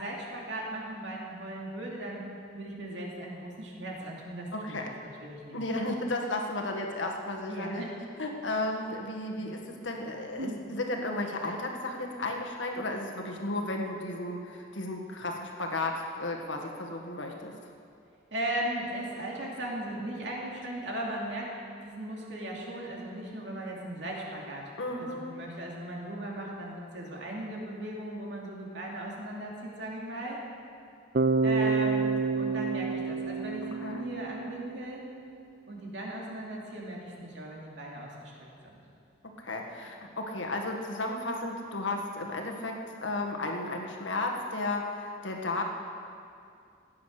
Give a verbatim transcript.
Seitspagaat machen wollen würde, dann würde ich mir selbst einen großen Schmerz antun. Das okay. Natürlich nicht. Nee, das lassen wir dann jetzt erstmal sicher ja. nicht. Ähm, wie, wie ist es denn, ist, sind denn irgendwelche Alltagssachen jetzt eingeschränkt oder ist es wirklich nur, wenn du diesen, diesen krassen Spagat äh, quasi versuchen möchtest? Ähm, es, Alltagssachen sind nicht eingeschränkt, aber man merkt diesen Muskel ja schon, also nicht nur, wenn man jetzt einen Seitspagaat mhm. versuchen möchte. Also wenn man Yoga macht, dann gibt es ja so einige Bewegungen, wo man so die Beine auseinanderzieht, sage ich mal. Ähm, und dann merke ich das. Also wenn ich sie von hier anwinkel und die dann auseinanderziehe, merke ich es nicht, aber wenn die Beine ausgestreckt sind. Okay. Okay, also zusammenfassend, du hast im Endeffekt ähm, einen, einen Schmerz, der, der da